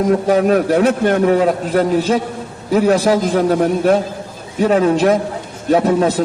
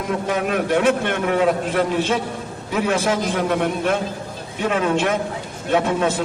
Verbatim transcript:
sorumluluklarını devlet memuru olarak düzenleyecek bir yasal düzenlemenin de bir an önce yapılması